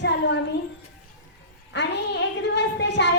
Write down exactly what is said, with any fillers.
आलो आम्ही आणि एक दिवस ते शाळेत